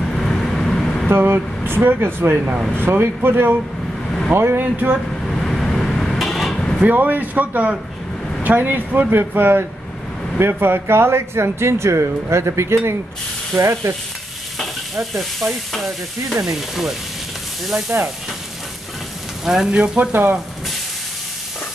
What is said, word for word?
So it's Smörgåsröd now. So we put our oil into it. We always cook the Chinese food with uh, with uh, garlic and ginger at the beginning to add the add the spice, uh, the seasoning to it. See, like that. And you put the